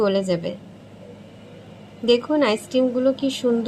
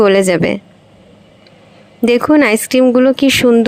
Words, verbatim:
গলে যাবে। দেখুন আইসক্রিমগুলো কি সুন্দর